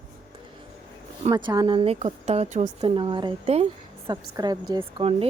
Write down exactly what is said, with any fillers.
మా ఛానల్ని కొత్తగా చూస్తున్న వారైతే సబ్స్క్రైబ్ చేసుకోండి.